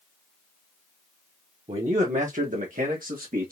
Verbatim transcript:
When you have mastered the mechanics of speech,